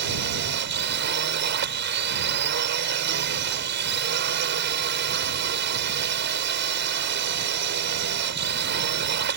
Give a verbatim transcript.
(no speech)